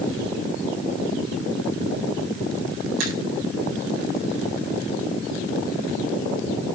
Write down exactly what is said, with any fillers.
(no speech)